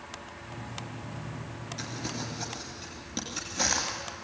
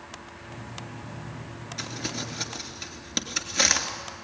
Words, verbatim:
(no speech)